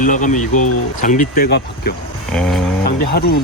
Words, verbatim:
올라가면 이거 장비대가 바뀌어. 어... 장비 하루